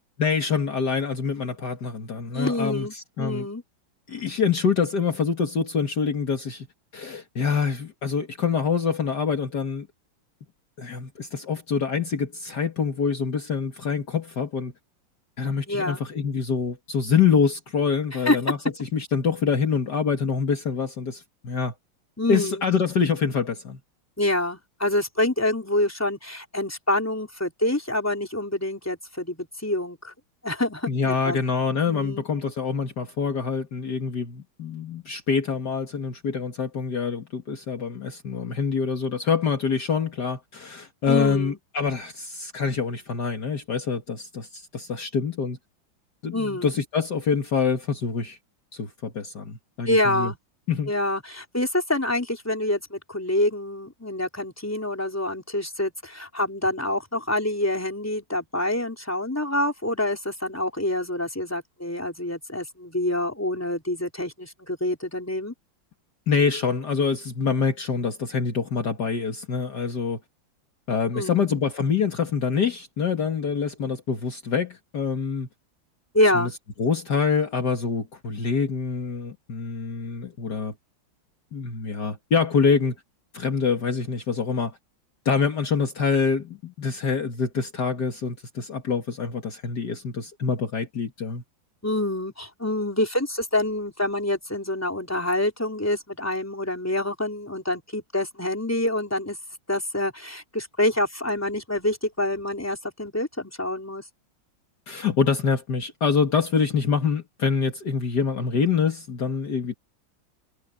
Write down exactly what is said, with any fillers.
Ne, schon allein, also mit meiner Partnerin dann, ne? Und, Mhm, ähm, mhm. ich entschuldige das immer versuche das so zu entschuldigen, dass ich ja, also ich komme nach Hause von der Arbeit und dann, ja, ist das oft so der einzige Zeitpunkt, wo ich so 'n bisschen freien Kopf habe und ja, dann möchte ich Ja. einfach irgendwie so so sinnlos scrollen, weil danach setze ich mich dann doch wieder hin und arbeite noch 'n bisschen was und das ja, ist Mhm. also das will ich auf jeden Fall bessern. Ja, also es bringt irgendwo schon Entspannung für dich, aber nicht unbedingt jetzt für die Beziehung Ja, etwas. genau, ne? Man Mhm. bekommt das ja auch manchmal vorgehalten, irgendwie, hm, später mal zu 'nem späteren Zeitpunkt: „Ja, du du bist ja beim Essen nur am Handy“ oder so. Das hört man natürlich schon, klar. Mhm. Ähm, aber das kann ich ja auch nicht verneinen, ne? Ich weiß ja, dass dass dass das stimmt und d Mhm. dass ich das auf jeden Fall versuche ich zu verbessern. Da gebe ich mir Mühe. Ja, ja. Wie ist es denn eigentlich, wenn du jetzt mit Kollegen in der Kantine oder so am Tisch sitzt? Haben dann auch noch alle ihr Handy dabei und schauen darauf oder ist das dann auch eher so, dass ihr sagt: „Ne, also jetzt essen wir ohne diese technischen Geräte daneben?“ Ne, schon. Also es ist man merkt schon, dass das Handy doch mal dabei ist, ne? Also, ähm, ich sage Mhm. mal so, bei Familientreffen dann nicht, ne? Dann dann lässt man das bewusst weg, ähm, Ja. zumindest 'n Großteil, aber so Kollegen, hm, oder, hm, ja ja, Kollegen, Fremde, weiß ich nicht, was auch immer. Da merkt man schon, dass Teil des Hä d des Tages und des des Ablaufes einfach das Handy ist und das immer bereit liegt, ja. Mhm. Hm, wie findest du's denn, wenn man jetzt in so 'ner Unterhaltung ist mit einem oder mehreren und dann piept dessen Handy und dann ist das, äh, Gespräch auf einmal nicht mehr wichtig, weil man erst auf den Bildschirm schauen muss? Oh, das nervt mich. Also, das würde ich nicht machen, wenn jetzt irgendwie jemand am Reden ist, dann irgendwie